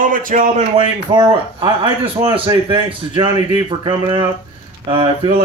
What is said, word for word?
What y'all been waiting for. I, I just want to say thanks to Johnny D for coming out. Uh, I feel like